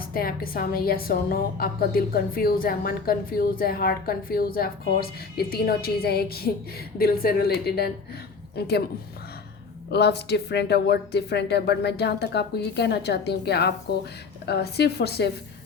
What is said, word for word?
हैं आपके सामने, यस और नो। आपका दिल कंफ्यूज है, मन कंफ्यूज है, हार्ट कंफ्यूज है। ऑफ कोर्स ये तीनों चीज़ें एक ही दिल से रिलेटेड हैं, उनके लव्स डिफरेंट है, वर्ड डिफरेंट है, बट मैं जहाँ तक आपको ये कहना चाहती हूँ कि आपको uh, सिर्फ और सिर्फ